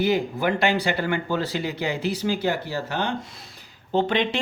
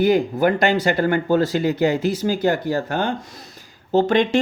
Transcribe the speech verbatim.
ये one time settlement policy लेके आई थी। इसमें क्या किया था, ऑपरेटिव